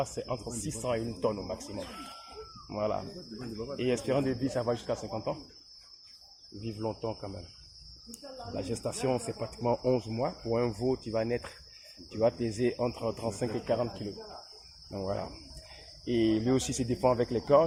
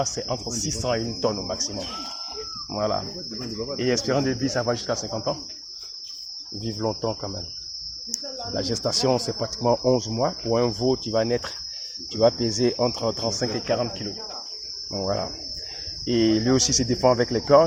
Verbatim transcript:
C'est entre six cents et une tonne au maximum. Voilà. Et espérance de vie, ça va jusqu'à cinquante ans. Vive longtemps quand même. La gestation, c'est pratiquement onze mois. Pour un veau, tu vas naître, tu vas peser entre trente-cinq et quarante kilos. Donc voilà. Et lui aussi se défend avec les cornes.